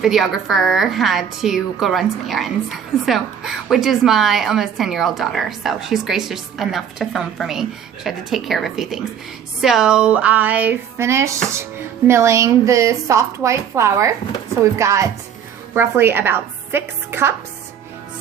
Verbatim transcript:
videographer had to go run some errands, so, which is my almost ten year old daughter, so she's gracious enough to film for me. She had to take care of a few things. So I finished milling the soft white flour. So we've got roughly about six cups